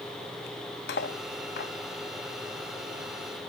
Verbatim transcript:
(no speech)